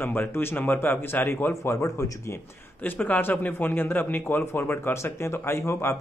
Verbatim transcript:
Number, तो इस number पे आपकी सारी कॉल फॉरवर्ड हो चुकी है। तो इस प्रकार से अपने फोन के अंदर अपनी कॉल फॉरवर्ड कर सकते हैं। तो आई होप आप